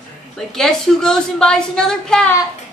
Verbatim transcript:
But guess who goes and buys another pack?